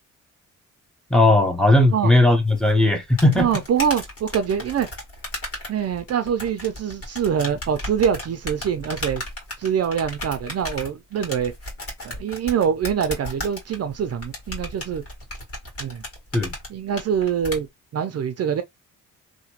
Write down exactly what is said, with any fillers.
哦，好像没有哦到这么专业。哦，不过我感觉因为哎，大数据就是适合哦资料及时性，而且资料量大的。那我认为，呃因因为我原来的感觉就是金融市场应该就是，嗯，是应该是蛮属于这个类。